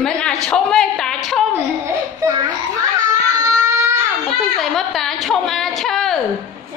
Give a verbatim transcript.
Mình à chôm ấy, tá chôm. Tá chôm. Tôi dạy mất tá chôm à chơ.